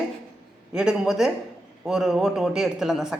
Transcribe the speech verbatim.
எடுக்கும்போது ஒரு ஓட்டு ஓட்டி எடுத்துடலாம் அந்த சக்கரை